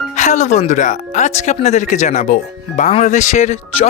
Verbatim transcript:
hello বন্ধুরা, আজকে আপনাদেরকে জানাবো বাংলাদেশের